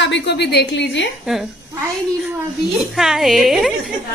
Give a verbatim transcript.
अभी को भी देख लीजिए। हाय नीरू अभी। हाय।